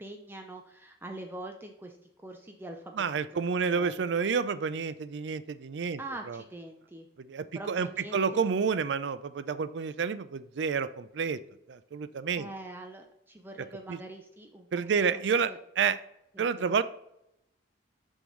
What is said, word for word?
impegnano alle volte in questi corsi di Ma il comune dove alfabetizzazione? sono io proprio niente di niente di niente Ah, proprio. accidenti. Quindi è picco è Proprio un piccolo niente di comune, ma no, proprio da quel punto di vista lì proprio zero completo, cioè Eh, assolutamente. allo ci Cioè vorrebbe capisci? magari sì, un Per dire pochino io più la eh, io l'altra vol